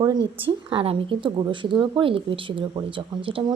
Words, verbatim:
করে নিচ্ছি। আর আমি কিন্তু গুঁড়ো সিঁদুরও পরি, লিকুইড সিঁদুরও পরি, যখন যেটা মনে